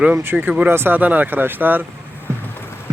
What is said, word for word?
Çünkü burası Adana arkadaşlar.